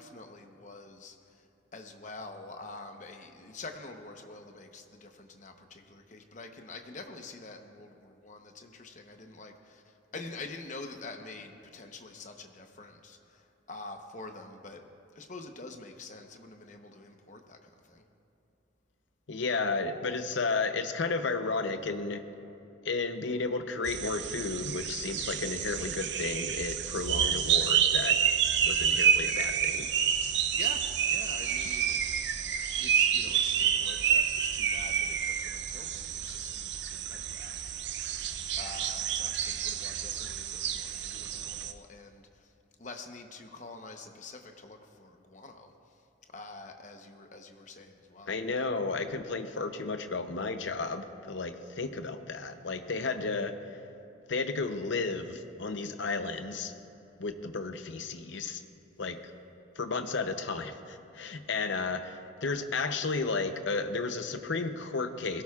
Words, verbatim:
definitely was as well. Um, a, Second World War is oil that makes the difference in that particular case, but I can I can definitely see that in World War One. That's interesting. I didn't like I didn't I didn't know that that made potentially such a difference uh, for them, but I suppose it does make sense. They wouldn't have been able to import that kind of thing. Yeah, but it's uh, it's kind of ironic in in being able to create more food, which seems like an inherently good thing. It prolonged a war that was inherently a bad thing. Yeah, yeah. I mean, it's you know, it's in war. Perhaps it's too bad that it took them until nineteen sixty to like that. Uh, perhaps things would have gone differently if there was more food available and less need to colonize the Pacific to look for guano. Uh, as you were as you were saying as well. I know. I complain far too much about my job, but like, think about that. Like, they had to they had to go live on these islands with the bird feces, like, for months at a time. And uh, there's actually like a, there was a Supreme Court case